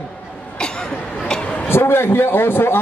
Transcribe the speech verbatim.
So we are here also